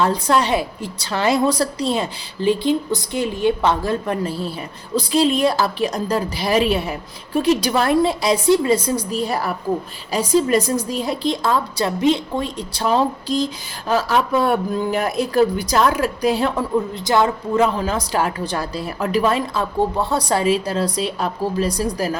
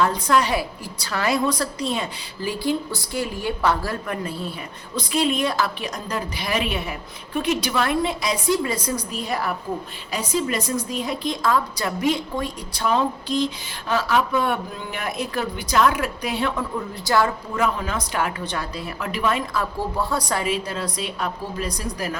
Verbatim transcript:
लालसा है, इच्छाएं हो सकती हैं, लेकिन उसके लिए पागलपन नहीं है, उसके लिए आपके अंदर धैर्य है, क्योंकि डिवाइन ने ऐसी ब्लेसिंग्स दी है आपको, ऐसी ब्लेसिंग्स दी है कि आप जब भी कोई इच्छाओं की आप एक विचार रखते हैं और उन विचार पूरा होना स्टार्ट हो जाते हैं, और डिवाइन आपको बहुत सारे तरह से आपको ब्लेसिंग्स देना